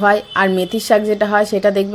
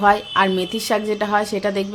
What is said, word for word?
হয় আর মেথির শাক যেটা হয় সেটা দেখবেন